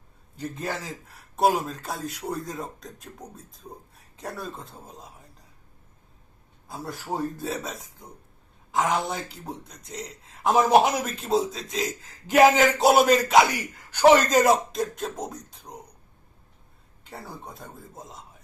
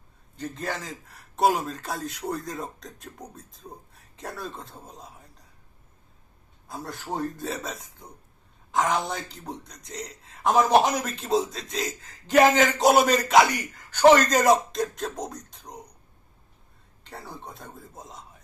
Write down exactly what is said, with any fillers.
যে জ্ঞানের কলমের কালি শহীদের রক্তের চেয়ে পবিত্র, কেন এই কথা বলা হয় না? আমরা শহীদে ব্যস্ত, আর আল্লাহ কি বলতেছে, আমার মহানবী কি বলতেছে? জ্ঞানের কলমের কালি শহীদের রক্তের চেয়ে পবিত্র। কেন ওই কথাগুলি বলা হয়?